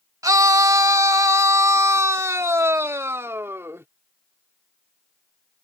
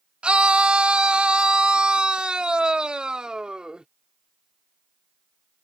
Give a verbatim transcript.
(no speech)